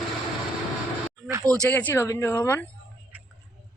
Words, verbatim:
আমরা পৌঁছে গেছি রবীন্দ্র ভবন।